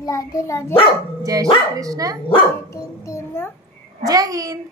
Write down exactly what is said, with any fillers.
Radhe Radhe, Jai Shri Krishna, Jai Hind.